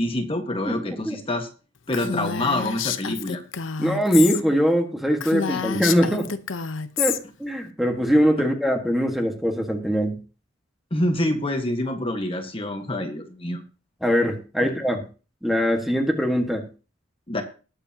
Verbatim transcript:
ilícito, pero veo que tú sí estás pero traumado con esa película. No, mi hijo, yo pues ahí estoy acompañando. Pero pues sí, uno termina aprendiéndose las cosas al final. Sí, pues, y encima por obligación. Ay, Dios mío. A ver, ahí te va. La siguiente pregunta. Da.